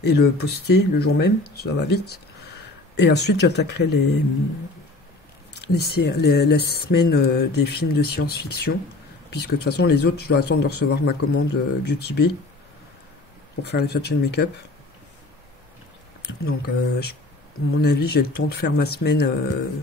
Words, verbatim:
et le poster le jour même, ça va vite. Et ensuite, j'attaquerai les, les, les, la semaine des films de science-fiction, puisque de toute façon, les autres, je dois attendre de recevoir ma commande Beauty Bay pour faire les fashion make-up. Donc, euh, je, à mon avis, j'ai le temps de faire ma semaine... Euh,